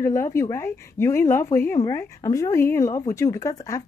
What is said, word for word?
to love you, right? You in love with him, right? I'm sure he in love with you, because I've